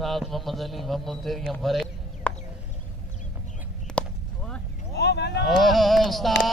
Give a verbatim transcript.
मोहम्मद अली महमूद तेरियां भरे।